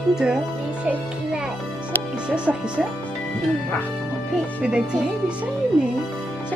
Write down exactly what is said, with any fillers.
Goed hè? Deze klein. Zachtjes hè, zachtjes hè. Ja. Oké, wie denkt hij? Wie zijn jullie?